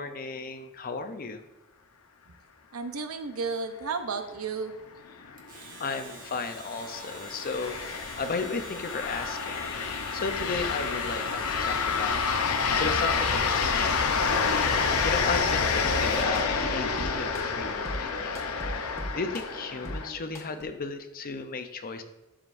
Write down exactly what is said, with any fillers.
Morning. How are you? I'm doing good. How about you? I'm fine also. So, uh, by the way, thank you for asking. So today I would like us to talk about philosophical thinking. You know, I've been thinking about the idea of free will lately. Do you think humans truly have the ability to make choices?